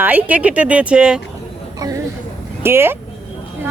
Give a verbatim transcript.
I K কেটে দিয়েছে? কে?